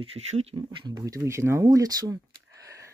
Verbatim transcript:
Чуть-чуть можно будет выйти на улицу.